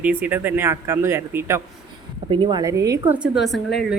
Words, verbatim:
D സിയുടെ തന്നെ ആക്കാമെന്ന് കരുതി കേട്ടോ. അപ്പോൾ ഇനി വളരെ കുറച്ച് ദിവസങ്ങളേ ഉള്ളൂ